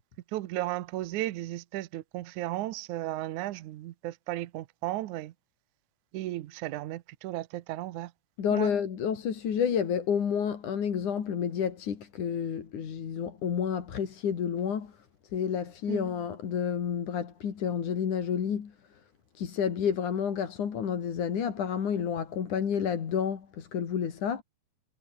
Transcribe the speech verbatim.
plutôt que de leur imposer des espèces de conférences euh, à un âge où ils ne peuvent pas les comprendre et, et où ça leur met plutôt la tête à l'envers. Dans Voilà. le, dans ce sujet, il y avait au moins un exemple médiatique que j'ai au moins apprécié de loin. C'est la fille Mhm. en- de Brad Pitt et Angelina Jolie qui s'est habillée vraiment en garçon pendant des années. Apparemment, ils l'ont accompagnée là-dedans parce qu'elle voulait ça.